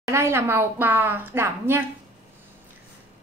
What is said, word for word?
Đây là màu bò đậm nha.